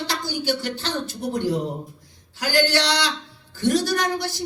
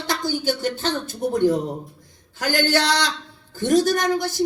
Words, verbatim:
닦으니까 그 타서 죽어버려. 할렐루야. 그러더라는 것이